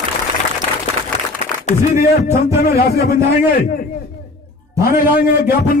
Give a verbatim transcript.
इसीलिए चलते में रियासत में जाएंगे, थाने जाएंगे, ज्ञापन